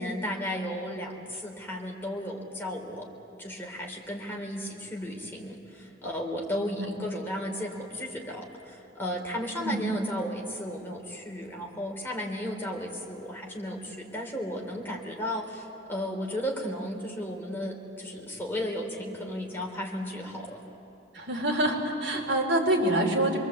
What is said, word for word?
年大概有两次，他们都有叫我，就是还是跟他们一起去旅行，呃，我都以各种各样的借口拒绝掉了。呃，他们上半年有叫我一次，我没有去，然后下半年又叫我一次，我还是没有去。但是我能感觉到，呃，我觉得可能就是我们的就是所谓的友情，可能已经要画上句号了。啊，那对你来说，这